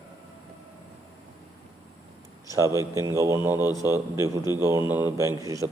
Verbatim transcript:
সাবেক তিন গভর্নর ও ডেপুটি গভর্নরের ব্যাংক হিসাব